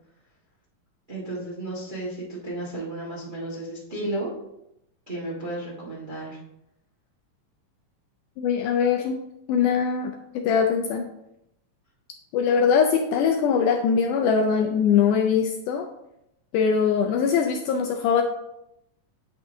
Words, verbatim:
Entonces, no sé si tú tengas alguna más o menos de ese estilo que me puedas recomendar. Voy a ver una que te va a pensar. Uy, la verdad, sí, tales como Black Mirror, la verdad no he visto, pero no sé si has visto, no sé, How,